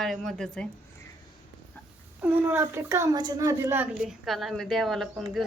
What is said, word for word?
शाळेमध्येच आहे म्हणून आपले कामाच्या नादी लागले. काल आम्ही देवाला पण घेऊन